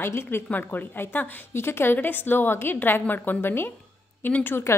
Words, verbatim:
ಇಲ್ಲಿ ಕ್ಲಿಕ್ ಮಾಡ್ಕೊಳ್ಳಿ ಆಯಿತಾ. ಈಗ ಕೆಳಗಡೆ ಸ್ಲೋ ಆಗಿ ಡ್ರ್ಯಾಗ್ ಮಾಡ್ಕೊಂಡು ಬನ್ನಿ, ಇನ್ನೊಂದು ಚೂರು ಕೆಳಗಡೆ